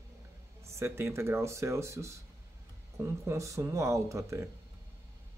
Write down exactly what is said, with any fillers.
setenta graus Celsius, com um consumo alto até.